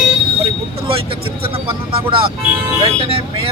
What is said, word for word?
మరి గుంటూరులో ఇంకా చిన్న చిన్న పనులున్నా కూడా వెంటనే మేయర్